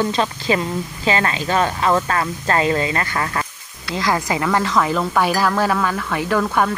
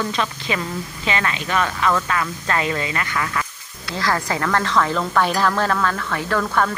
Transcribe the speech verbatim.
คนชอบเค็มแค่ไหนก็เอาตามใจเลยนะคะนี่ค่ะใส่น้ำมันหอยลงไปนะคะเมื่อน้ำมันหอยโดนความ